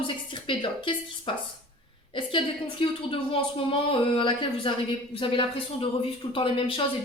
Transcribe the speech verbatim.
vous extirper de là. Qu'est-ce qui se passe? Est-ce qu'il y a des conflits autour de vous en ce moment euh, à laquelle vous, arrivez, vous avez l'impression de revivre tout le temps les mêmes choses et